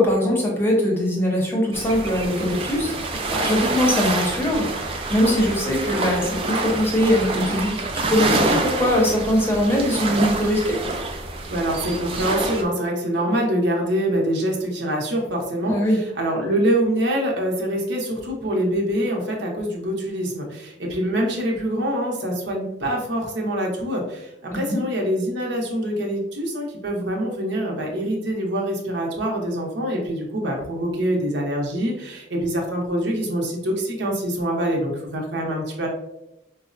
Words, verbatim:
Par exemple, ça peut être des inhalations toutes simples à l'eucalyptus. Donc moi, ça me rassure, même si je sais que bah, c'est plus trop conseillé avec le public. Pourquoi certains de ces remèdes ils sont médicaux-risqués? Bah alors c'est compréhensible, hein. C'est vrai que c'est normal de garder bah, des gestes qui rassurent forcément. Ah oui. Alors le lait au miel, euh, c'est risqué surtout pour les bébés en fait à cause du botulisme. Et puis même chez les plus grands, hein, ça soigne pas forcément la toux. Après sinon il y a les inhalations d'eucalyptus hein, qui peuvent vraiment venir bah, irriter les voies respiratoires des enfants et puis du coup bah, provoquer des allergies et puis certains produits qui sont aussi toxiques hein, s'ils sont avalés. Donc il faut faire quand même un petit peu